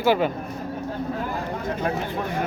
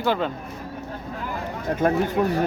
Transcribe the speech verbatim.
করবেন এক লাখ বিশ